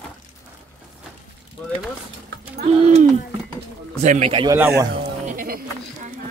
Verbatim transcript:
¿Podemos? Mm. Se me cayó el agua.